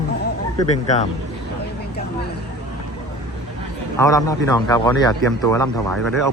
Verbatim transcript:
คือเบ่งกล้ามเอาลำหน้าพี่น้องครับขออนุญาตเตรียมตัวลำถวายมาเด้อเอา